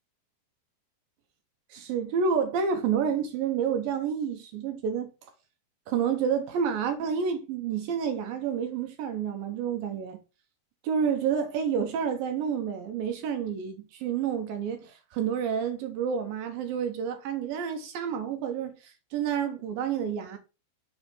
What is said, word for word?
是，就是我，但是很多人其实没有这样的意识，就觉得可能觉得太麻烦了，因为你现在牙就没什么事儿，你知道吗？这种感觉，就是觉得哎有事儿了再弄呗，没事儿你去弄，感觉很多人就比如我妈，她就会觉得啊你在那儿瞎忙活，就是就在那儿鼓捣你的牙。